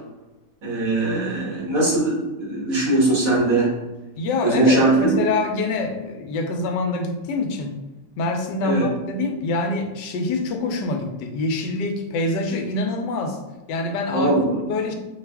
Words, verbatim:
Ee, nasıl düşünüyorsun sen de? Ya Özüm evet, Şarkı. mesela gene e, yakın zamanda gittiğim için Mersin'den Evet. bahsedeyim. Yani şehir çok hoşuma gitti. Yeşillik, peyzajı inanılmaz. Yani ben Ağrı'nın Oo. böyle